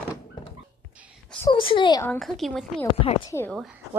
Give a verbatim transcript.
So today on Cooking with Meal Part two,